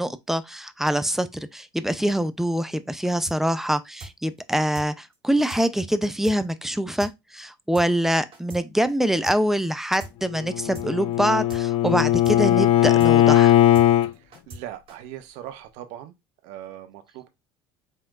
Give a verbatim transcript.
نقطة على السطر يبقى فيها وضوح، يبقى فيها صراحة، يبقى كل حاجة كده فيها مكشوفة، ولا بنتجمل الأول لحد ما نكسب قلوب بعض وبعد كده نبدأ نوضحها؟ لأ، هي الصراحة طبعًا آآ مطلوب